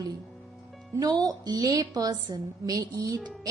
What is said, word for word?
No lay person may eat